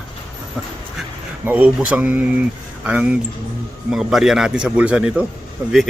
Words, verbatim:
Maubos ang ang mga barya natin sa bulsa nito.